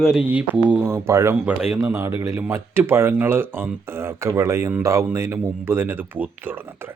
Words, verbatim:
വരെ ഈ പൂ പഴം വിളയുന്ന നാടുകളിൽ മറ്റ് പഴങ്ങൾ ഒക്കെ വിളയുണ്ടാവുന്നതിന് മുമ്പ് തന്നെ ഇത് പൂത്ത് തുടങ്ങും അത്ര.